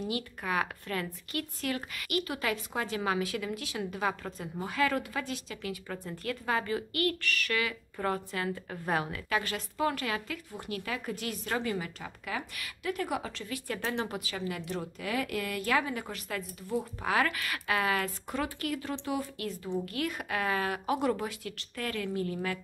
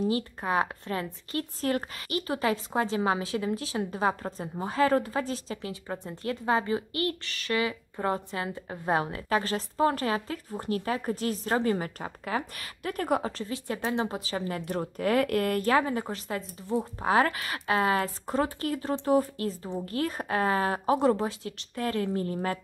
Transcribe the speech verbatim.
nitka Friends Kid Silk i tutaj w składzie mamy siedemdziesiąt dwa procent moheru, dwadzieścia pięć procent jedwabiu i trzy procent wełny. Także z połączenia tych dwóch nitek dziś zrobimy czapkę. Do tego oczywiście będą potrzebne druty. Ja będę korzystać z dwóch par, z krótkich drutów i z długich o grubości cztery milimetry